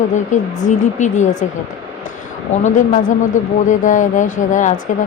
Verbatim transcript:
ওদেরকে জিলিপি দিয়েছে খেতে। অন্যদের মাঝে মধ্যে বোঁদে দেয় দেয় সে দেয়, আজকে